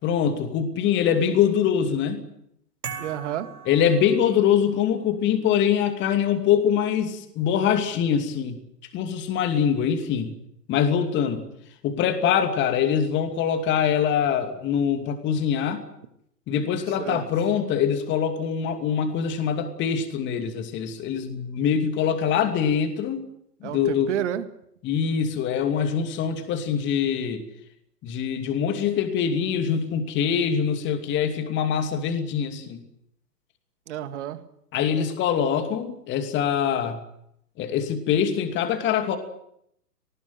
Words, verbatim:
Pronto, o cupim, ele é bem gorduroso, né? Uhum. Ele é bem gorduroso como o cupim, porém a carne é um pouco mais borrachinha, assim. Tipo como se fosse uma língua, enfim. Mas voltando. O preparo, cara, eles vão colocar ela no, pra cozinhar. E depois que ela tá pronta, eles colocam uma, uma coisa chamada pesto neles, assim. Eles, eles meio que colocam lá dentro. É um do, tempero, do... é? Isso, é uma junção, tipo assim, de... De, de um monte de temperinho junto com queijo, não sei o que, aí fica uma massa verdinha assim. Uhum. Aí eles colocam essa, esse pesto em cada caracol